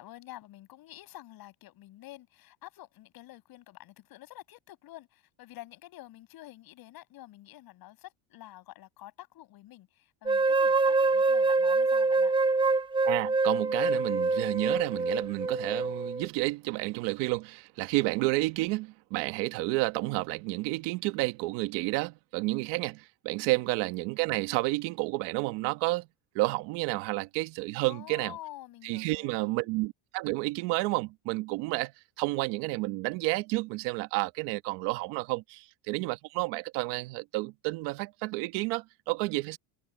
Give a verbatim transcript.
Cảm ơn nha, và mình cũng nghĩ rằng là, kiểu, mình nên áp dụng những cái lời khuyên của bạn này, thực sự nó rất là thiết thực luôn. Bởi vì là những cái điều mình chưa hề nghĩ đến á, nhưng mà mình nghĩ rằng là nó rất là, gọi là, có tác dụng với mình, và mình sẽ thử áp dụng những cái lời bạn nói xem sao bạn ạ. À, còn một cái nữa mình vừa nhớ ra, mình nghĩ là mình có thể giúp cho ích cho bạn trong lời khuyên luôn, là khi bạn đưa ra ý kiến á, bạn hãy thử, ơ, tổng hợp lại những cái ý kiến trước đây của người chị đó và những người khác nha. Bạn xem coi là những cái này so với ý kiến cũ của bạn, đúng hông? Nó có lỗ hổng như nào hoặc là cái sự hơn cái nào. Ồ, mình Thì hiểu khi mà rồi. mình phát biểu một ý kiến mới, đúng hông? Mình cũng đã thông qua những cái này mình đánh giá trước, mình xem là, ờ, cái này còn lỗ hổng nào không. Thì nếu như mà không, đúng hông? Bạn cứ toàn toàn th tự tin và phát phát biểu ý kiến đó, đâu có gì phải